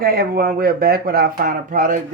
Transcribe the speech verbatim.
Okay, everyone, we're back with our final product.